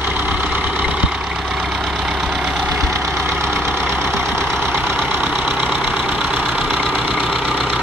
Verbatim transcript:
(no speech)